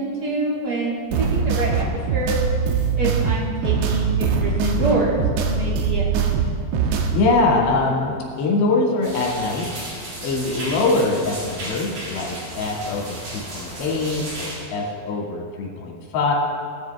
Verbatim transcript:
Two, when picking the right aperture, if I'm taking pictures indoors, maybe at Yeah, um, indoors or at night, a lower temperature, like f over two point eight, f over three point five,